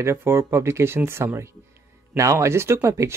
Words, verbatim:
for publication summary. Now I just took my picture